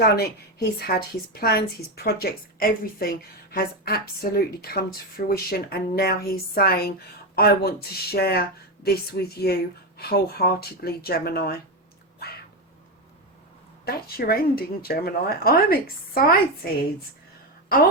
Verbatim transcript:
done it, he's had his plans, his projects, everything has absolutely come to fruition, and now he's saying, I want to share this with you wholeheartedly, Gemini. Wow. That's your ending, Gemini. I'm excited.